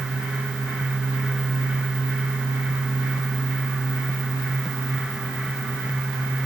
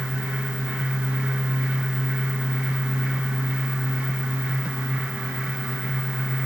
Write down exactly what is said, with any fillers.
(no speech)